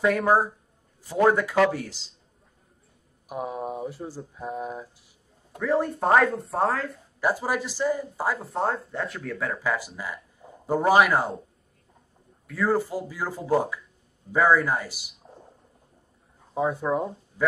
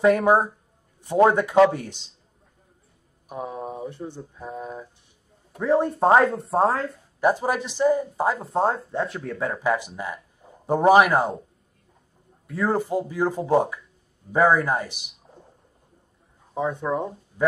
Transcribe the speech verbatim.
Famer for the Cubbies. Uh, I wish it was a patch. Really? Five of five? That's what I just said? Five of five? That should be a better patch than that. The Rhino. Beautiful, beautiful book. Very nice. Our Throne.